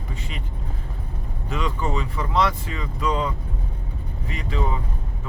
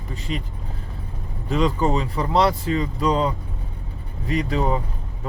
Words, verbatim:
Пишіть додаткову інформацію до відео.